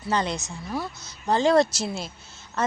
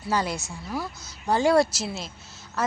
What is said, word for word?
రత్నాలు వేసాను, భలే వచ్చింది.